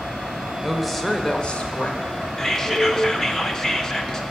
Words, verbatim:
No, sir, that's correct. These videos have been on its